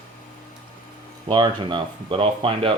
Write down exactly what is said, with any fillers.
large enough, but I'll find out